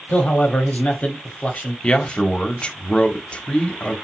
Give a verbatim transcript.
Hill, however, his method of fluxion. He afterwards wrote three of